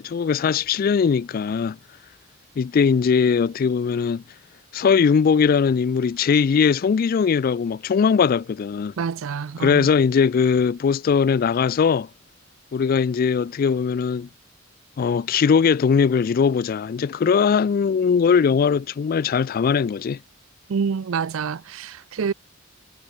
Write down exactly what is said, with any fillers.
천구백사십칠 년이니까 이때 이제 어떻게 보면은 서윤복이라는 인물이 제이의 송기종이라고 막 총망받았거든. 맞아. 그래서 어. 이제 그 보스턴에 나가서 우리가 이제 어떻게 보면은 어, 기록의 독립을 이루어보자. 이제 그러한 걸 영화로 정말 잘 담아낸 거지. 음, 맞아. 그